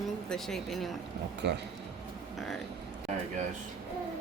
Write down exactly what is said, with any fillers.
move the shape anyway. Okay. All right. All right, guys.